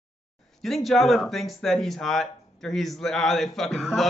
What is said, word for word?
Do you think Ja yeah. thinks that he's hot? Or he's like, ah, oh, they fucking love